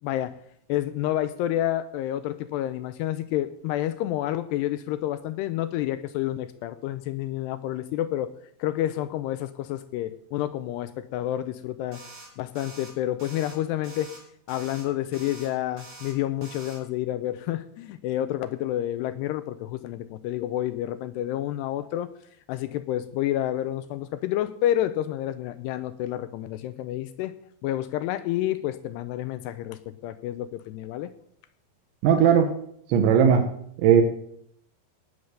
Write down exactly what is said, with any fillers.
vaya, es nueva historia, eh, otro tipo de animación, así que, vaya, es como algo que yo disfruto bastante. No te diría que soy un experto en cine ni nada por el estilo, pero creo que son como esas cosas que uno como espectador disfruta bastante. Pero pues mira, justamente hablando de series ya me dio muchas ganas de ir a ver eh, otro capítulo de Black Mirror, porque justamente, como te digo, voy de repente de uno a otro, así que pues voy a ir a ver unos cuantos capítulos, pero de todas maneras, mira, ya anoté la recomendación que me diste, voy a buscarla y pues te mandaré mensaje respecto a qué es lo que opiné, ¿vale? No, claro, sin problema. Eh,